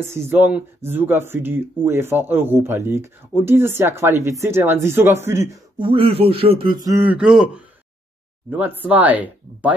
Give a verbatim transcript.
Saison sogar für die UEFA Europa League. Und dieses Jahr qualifizierte man sich sogar für die UEFA Champions League. Nummer zwei.